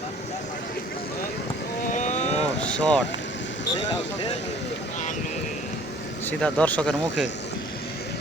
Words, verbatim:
Shot সিধা দর্শকের মুখে।